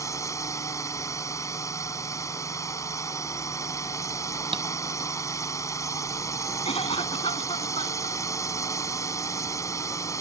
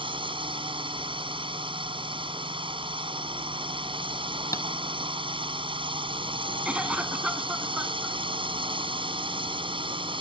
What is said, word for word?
(no speech)